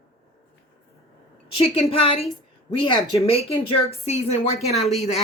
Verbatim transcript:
chicken patties. We have Jamaican jerk seasoning. Why can't I leave the